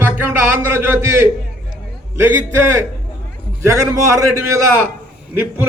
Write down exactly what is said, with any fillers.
పక్కన ఆంధ్రజ్యోతి లెగిస్తే జగన్మోహన్ రెడ్డి మీద నిప్పులు